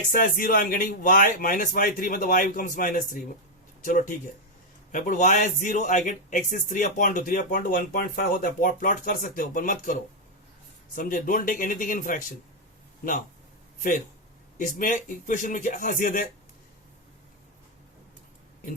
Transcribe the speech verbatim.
x as zero, I'm getting y minus y three, मतलब y becomes minus three. चलो ठीक है. I put y as zero, I get x is three upon two, three upon two, one point five होता है. Plot कर सकते हो पर मत करो, समझे? Don't take anything in fraction. Now, फिर इसमें इक्वेशन में क्या खासियत है?